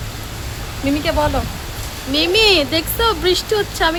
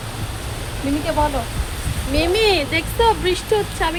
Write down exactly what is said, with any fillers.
মিমিকে বলো, মিমি দেখছো বৃষ্টি হচ্ছে, আমি